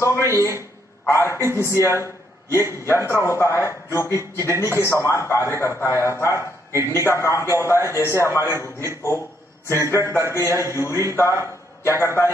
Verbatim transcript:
वास्तव में ये आर्टिफिशियल एक यंत्र होता है जो कि किडनी के समान कार्य करता है। अर्थात किडनी का काम क्या होता है, जैसे हमारे रुधिर को फिल्टर करके यह यूरिन का क्या करता है,